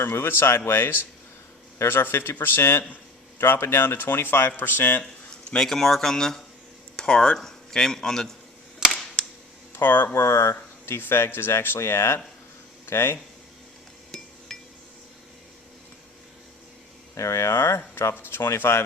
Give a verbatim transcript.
Move it sideways. There's our fifty percent. Drop it down to twenty-five percent. Make a mark on the part, okay, on the part where our defect is actually at. Okay. There we are. Drop it to twenty-five